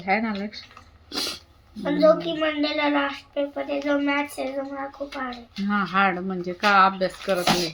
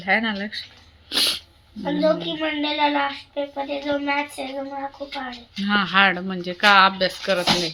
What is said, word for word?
है ना लक्ष्य? जो की मंडेला लास्ट पेपर आहे, जो मॅथ्स आहे, जो मला खूप हार्ड आहे. हा हार्ड म्हणजे का अभ्यास करत नाही?